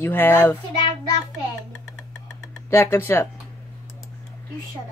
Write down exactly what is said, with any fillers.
You have... Nothing. That good stuff. You shut up.